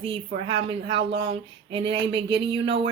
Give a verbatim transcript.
for how many, how long, and it ain't been getting you nowhere.